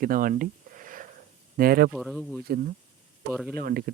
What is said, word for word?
ഇരിക്കുന്ന വണ്ടി നേരെ പുറകെ പോയി ചെന്ന് പുറകിലെ വണ്ടിക്ക്